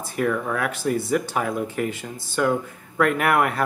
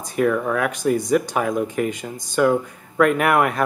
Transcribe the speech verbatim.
here are actually zip tie locations. So right now I have